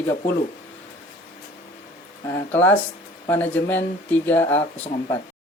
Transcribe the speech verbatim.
tiga puluh. Uh, kelas manajemen tiga A nol empat.